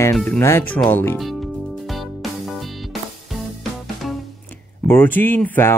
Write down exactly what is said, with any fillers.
and naturally. Protein found